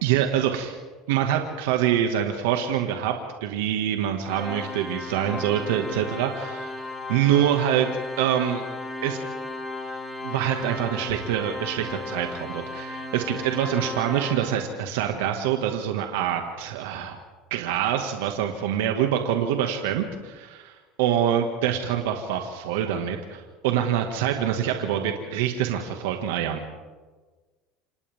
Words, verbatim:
Ja, also man hat quasi seine Vorstellung gehabt, wie man es haben möchte, wie es sein sollte, et cetera. Nur halt, ähm, es war halt einfach eine schlechte, ein schlechter Zeitraum dort. Es gibt etwas im Spanischen, das heißt Sargasso, das ist so eine Art äh, Gras, was dann vom Meer rüberkommt, rüberschwemmt. Und der Strand war, war voll damit. Und nach einer Zeit, wenn das nicht abgebaut wird, riecht es nach verfaulten Eiern.